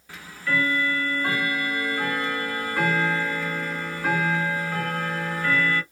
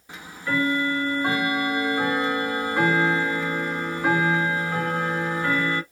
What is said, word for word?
(no speech)